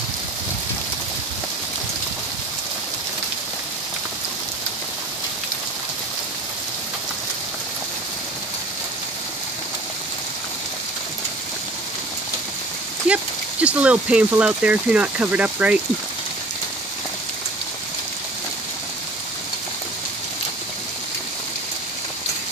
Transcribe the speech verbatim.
Yep, just a little painful out there if you're not covered up right.